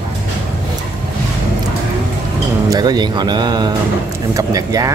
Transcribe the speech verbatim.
Để có gì họ nữa em cập nhật giá